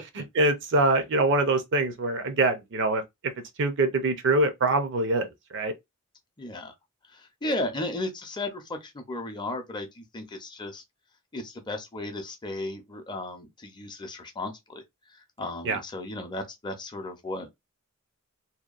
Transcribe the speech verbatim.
It's, uh, you know, one of those things where, again, you know, if if it's too good to be true, it probably is, right? Yeah. Yeah, and it and it's a sad reflection of where we are, but I do think it's just it's the best way to stay r um, to use this responsibly. Um, Yeah. and so, you know, that's that's sort of what